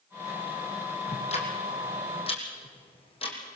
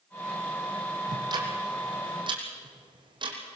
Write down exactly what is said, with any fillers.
(no speech)